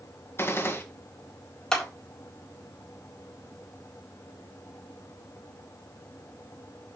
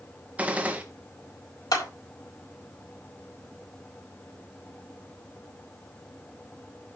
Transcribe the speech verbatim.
(no speech)